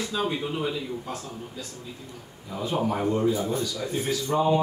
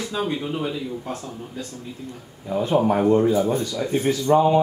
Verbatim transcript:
Now we don't know whether it will pass out or not. That's the only thing. Yeah, that's what my worry lah. Because it's, if it's round one.